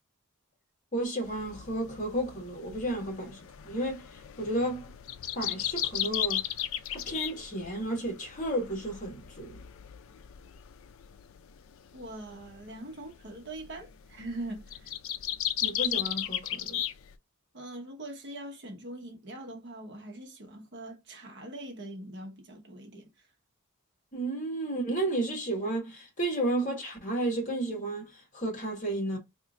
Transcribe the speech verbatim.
我喜欢喝可口可乐，我不喜欢喝百事可乐，因为我觉得百事可乐它偏甜，而且气儿不是很足。我两种可乐都一般。你不喜欢喝可乐？嗯，如果是要选中饮料的话，我还是喜欢喝茶类的饮料比较多一点。嗯，那你是喜欢更喜欢喝茶，还是更喜欢喝咖啡呢？